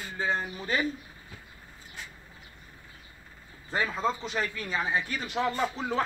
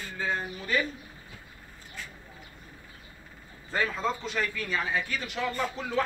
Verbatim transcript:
الموديل زي ما حضراتكم شايفين، يعني اكيد ان شاء الله كل واحد